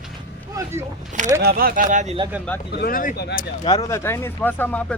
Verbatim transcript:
હા બા કારાજી લગન બાકી તો ના જાવ યાર તો ચાઇનીઝ ભાષામાં આપે